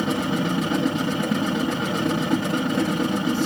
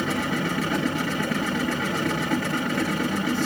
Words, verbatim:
(no speech)